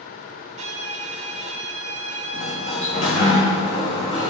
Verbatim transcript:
(no speech)